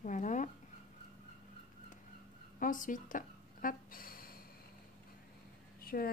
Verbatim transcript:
Voilà. Ensuite, hop, je